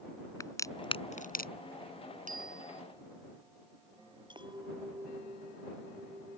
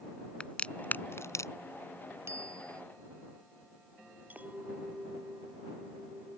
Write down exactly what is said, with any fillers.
(no speech)